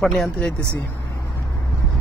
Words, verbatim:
পানি আনতে যাইতেছি।